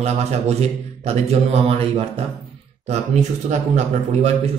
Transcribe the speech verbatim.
বাংলা ভাষা বোঝে তাদের জন্য আমার এই বার্তা। তো আপনি সুস্থ থাকুন, আপনার পরিবারকে